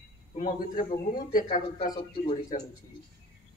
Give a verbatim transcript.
तुम भितर बहुत एकाग्रता शक्ति बढ़ी चलुची।